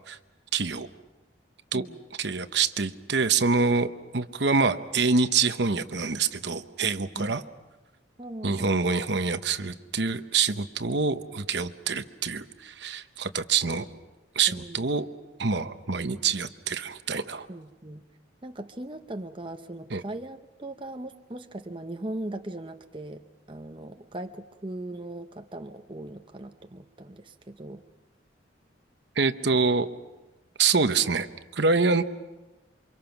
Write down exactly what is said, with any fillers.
企業と契約していて、その僕はまあ英日翻訳なんですけど、英語から日本語に翻訳するっていう仕事を請け負ってるっていう形の仕事をまあ毎日やってるみたいな。うんうん、なんか気になったのが、そのクライアントが も, もしかしてまあ日本だけじゃなくてあの外国の方も多いのかなと思ったんですけど。えっとそうですね、クライアン